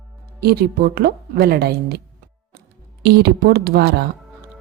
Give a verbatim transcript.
ఈ రిపోర్ట్లో వెల్లడైంది. ఈ రిపోర్ట్ ద్వారా